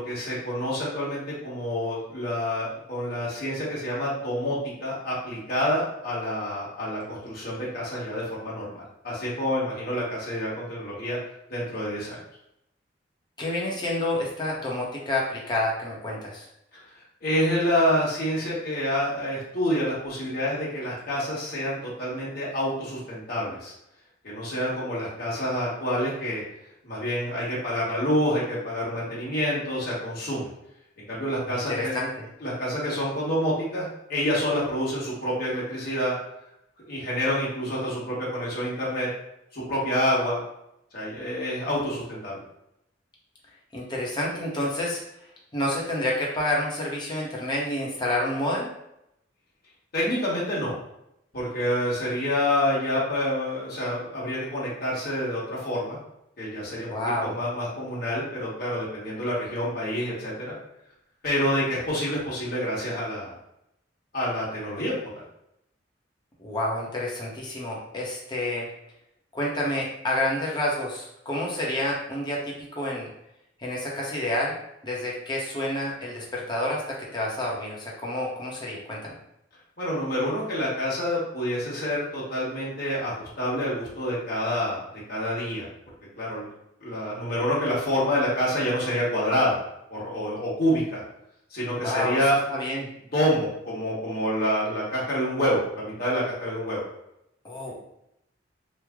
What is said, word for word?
que se conoce actualmente como la, con la ciencia que se llama domótica aplicada a la, a la construcción de casas ya de forma normal. Así es como me imagino la casa ya con tecnología dentro de diez años. ¿Qué viene siendo esta domótica aplicada que me cuentas? Es la ciencia que ha- estudia las posibilidades de que las casas sean totalmente autosustentables, que no sean como las casas actuales que más bien hay que pagar la luz, hay que pagar mantenimiento, o sea, consumo. En cambio, las casas que, Interesante. las casas que son con domótica, ellas solas producen su propia electricidad y generan incluso hasta su propia conexión a internet, su propia agua, o sea, es es autosustentable. Interesante. Entonces, ¿no se tendría que pagar un servicio de internet ni instalar un módem? Técnicamente no, porque sería ya, pa- o sea, habría que conectarse de otra forma, que ya sería un poquito Wow. más, más comunal, pero claro, dependiendo de la región, país, etcétera. Pero de que es posible, es posible gracias a la, a la tecnología como tal. Wow, interesantísimo. Este, cuéntame, a grandes rasgos, ¿cómo sería un día típico en, en esa casa ideal? Desde que suena el despertador hasta que te vas a dormir. O sea, ¿cómo, cómo sería? Cuéntame. Bueno, número uno, que la casa pudiese ser totalmente ajustable al gusto de cada, de cada día, porque claro, la, número uno, que la forma de la casa ya no sería cuadrada o, o- o cúbica, sino que Wow, eso sería está bien. domo, como, como la, la cáscara de un huevo, la mitad de la cáscara de un huevo. Oh,